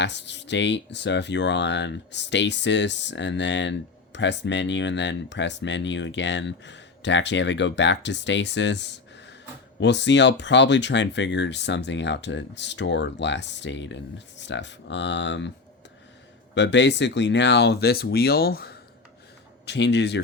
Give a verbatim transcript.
state. So if you're on stasis and then press menu and then press menu again to actually have it go back to stasis. We'll see. I'll probably try and figure something out to store last state and stuff. Um, but basically now this wheel changes your